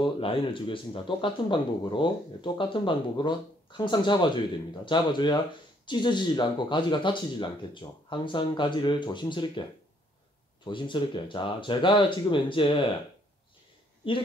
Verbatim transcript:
라인을 주겠습니다. 똑같은 방법으로 똑같은 방법으로 항상 잡아줘야 됩니다. 잡아줘야 찢어지질 않고 가지가 다치질 않겠죠. 항상 가지를 조심스럽게 조심스럽게 자 제가 지금 현재